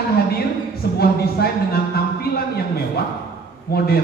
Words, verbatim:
Hadir sebuah desain dengan tampilan yang mewah, modern.